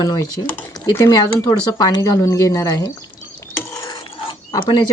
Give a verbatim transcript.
बनवायची. इथे मी अजून थोडंसं पाणी घालून घेणार आहे. आपण याच्या